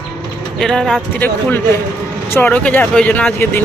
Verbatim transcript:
এরা রাত্রিরে খুলবে, চড়কে যাবে, ওই জন্য আজকের দিন